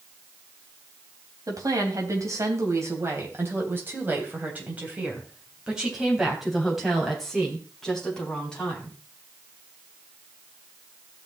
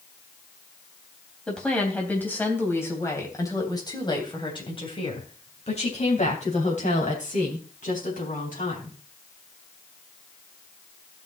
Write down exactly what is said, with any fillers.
The plan had been to send Louise away until it was too late for her to interfere, but she came back to the hotel at sea just at the wrong time.